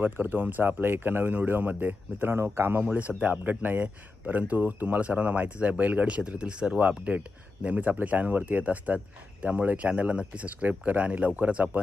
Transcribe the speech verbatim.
स्वागत करतो तुमचं आपल्या एका नवीन व्हिडिओमध्ये। मित्रांनो, कामामुळे सध्या अपडेट नाही आहे, परंतु तुम्हाला सर्वांना माहितीच आहे बैलगाडी क्षेत्रातील सर्व अपडेट नेहमीच आपल्या चॅनलवरती येत असतात। त्यामुळे चॅनलला नक्की सबस्क्राईब करा आणि लवकरच आपण